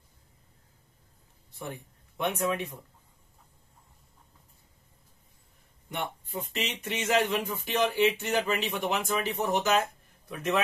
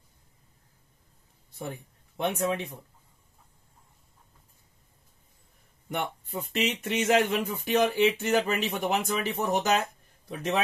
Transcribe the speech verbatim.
sorry, one seventy-four. Now fifty, three is one fifty और eight threes are twenty-four, तो one seventy-four होता है, तो डिवाइड